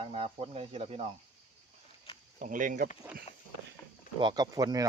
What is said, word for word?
ทางนาฝนกันสิละพี่น้องต้องเล็งกับบอกกับฝนพี่น้อง